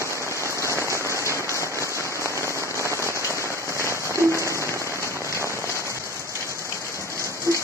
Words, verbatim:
(no speech)